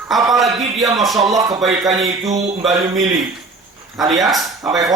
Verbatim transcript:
Apalagi dia Masya Allah kebaikannya itu mbali mili alias apa ya